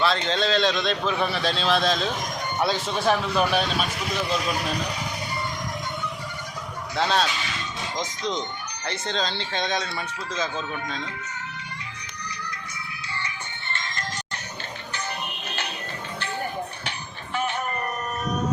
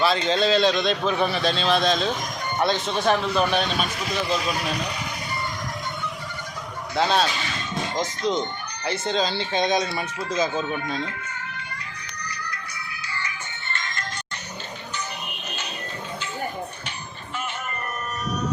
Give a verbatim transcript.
వారికి వెళ్ళ వెళ్ళ హృదయపూర్వకంగా ధన్యవాదాలు. అలాగే సుఖశాంతులతో ఉండాలని మనస్ఫూర్తిగా కోరుకుంటున్నాను. ధన వస్తు ఐశ్వర్యం అన్నీ కలగాలని మనస్ఫూర్తిగా కోరుకుంటున్నాను.